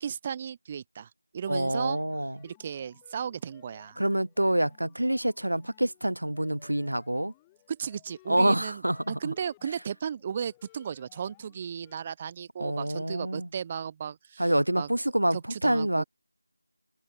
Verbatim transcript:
파키스탄이 뒤에 있다. 이러면서 어. 이렇게 싸우게 된 거야. 그러면 또 약간 클리셰처럼 파키스탄 정부는 부인하고. 그치 그치. 우리는 어. 아 근데 근데 대판 요번에 붙은 거지. 막 전투기 날아다니고 어. 막 전투기 막 몇 대 막 막 막 격추당하고.